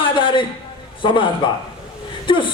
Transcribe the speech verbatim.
आधारित समाजवाद। त्यो